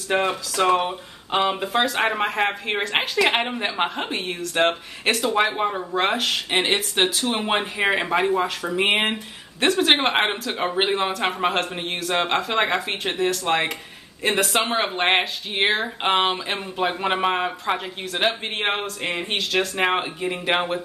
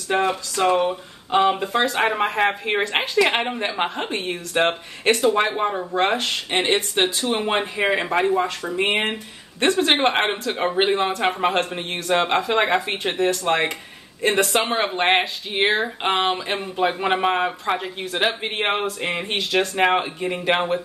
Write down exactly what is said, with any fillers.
up. So um, the first item I have here is actually an item that my hubby used up. It's the Whitewater Rush, and it's the two in one hair and body wash for men. This particular item took a really long time for my husband to use up. I feel like I featured this like in the summer of last year um, in like one of my Project Use It Up videos, and he's just now getting done with